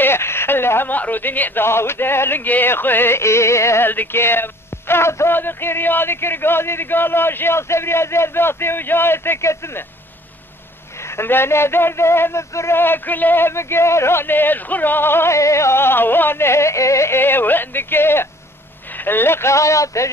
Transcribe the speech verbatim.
لا ما رودني داود لنجي خيلك صادق رياض كرقادي قال شيخ سبري زيد باطي وجاي تكتنا انا درذم فرا كل مقرانيش خراي وانا وعندك لقايا